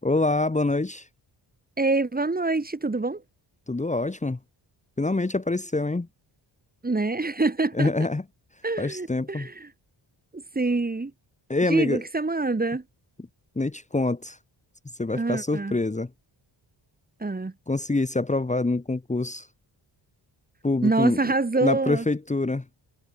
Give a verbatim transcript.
Olá, boa noite. Ei, boa noite, tudo bom? Tudo ótimo. Finalmente apareceu, hein? Né? Faz tempo. Sim. Ei, Diga, o amiga, que você manda? nem te conto. Você vai ficar Ah, surpresa. ah. Consegui ser aprovado no concurso público Nossa, na arrasou. prefeitura.